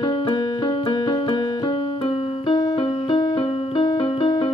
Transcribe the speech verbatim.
(no speech)